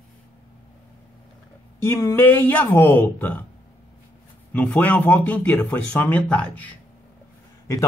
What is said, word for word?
e meia volta. Não foi uma volta inteira, foi só metade.